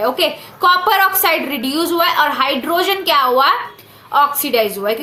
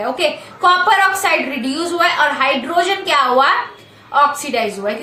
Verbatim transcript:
Okay, copper oxide reduce हुआ है और हाइड्रोजन क्या हुआ, ऑक्सीडाइज हुआ है।